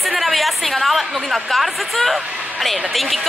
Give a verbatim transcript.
Sen när vi har sängarna någon av garset. Allez, dat denk ik toch.